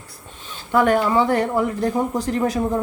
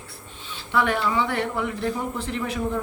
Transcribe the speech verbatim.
তাহলে আমাদের অলরেডি দেখুন কচি ডিমের সমীকরণ